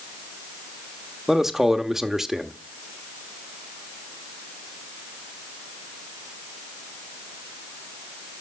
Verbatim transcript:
Let us call it a misunderstanding.